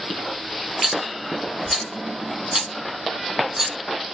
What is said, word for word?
(no speech)